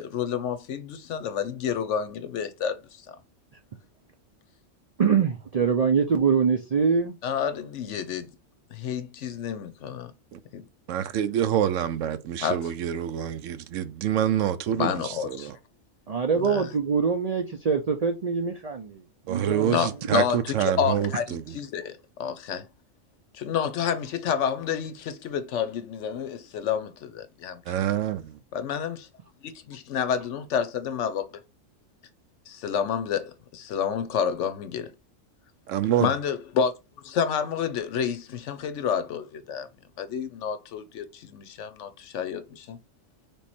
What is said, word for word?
رول مافی دوست ندارم ولی گروگانگی رو بهتر دوست دارم. گروگانگی تو گروه نیستی؟ آره دیگه ده. هیچ چیز نمیکنم. من خیلی حالم بد میشه با گروگانگیر. جدی من ناتو رو دوست دارم. آره بابا تو گروه میای که چرت و پرت میگی میخندی. آره بابا تک و تنها افتادی. چیزه آخر. چون ناتو همیشه توهم داری یک کسی که به تارگت میزنه استلامتو داری همچنین. بعد منم یک بیش نود و نه درصد مواقع استلامم استلامم کاراگاه میگیره. اما من بازپرسم هر موقع رئیس میشم خیلی راحت بازی در میام. بعد ناتو یا چیز میشم ناتو شیاد میشم